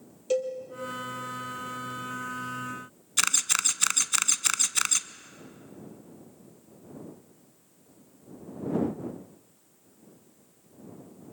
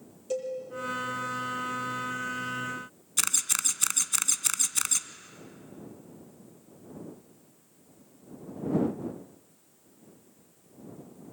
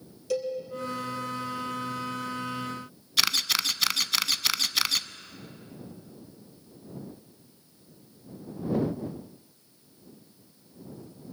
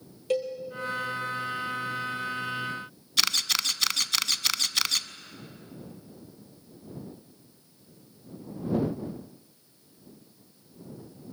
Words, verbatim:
(no speech)